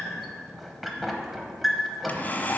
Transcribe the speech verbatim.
(no speech)